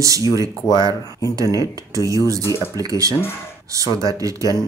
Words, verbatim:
You require internet to use the application so that it can